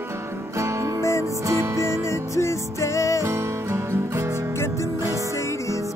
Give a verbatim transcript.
(no speech)